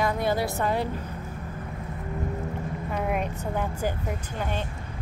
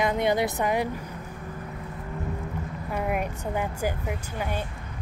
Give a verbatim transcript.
On the other side. Alright, so that's it for tonight.